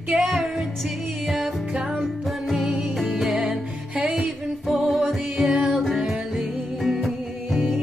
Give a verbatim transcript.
Guarantee of company and haven for the elderly.